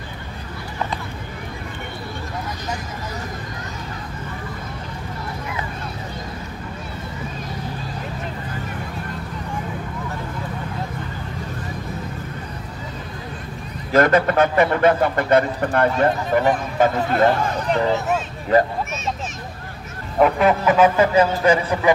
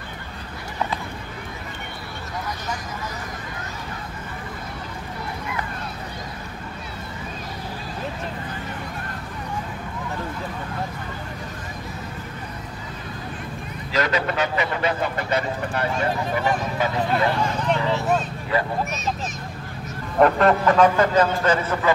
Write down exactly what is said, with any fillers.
Ya udah, penonton udah sampai garis tengah aja, tolong panitia untuk ya untuk penonton yang dari sebelah